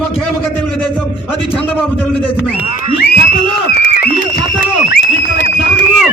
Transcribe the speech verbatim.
ఒకే తెలుగుదేశం, అది చంద్రబాబు తెలుగుదేశమే. ఈ కథలు ఈ కథలు ఇక్కడ జరగవు.